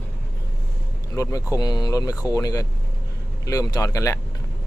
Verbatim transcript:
รถไม่คงรถไม่โคนี่ก็เริ่มจอดกันแล้ว